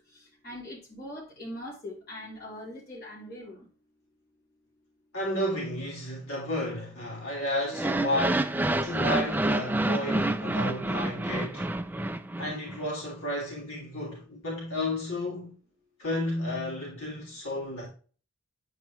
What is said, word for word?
and it's both immersive and a little unwavering. Unnerving is the word. Uh, I asked mine to write the novel about my pet, and it was surprisingly good, but also felt a little soulless.